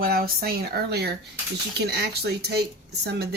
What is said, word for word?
What I was saying earlier is you can actually take some of